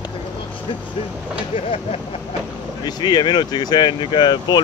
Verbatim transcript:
mis viie minutiga, see on niisugune pool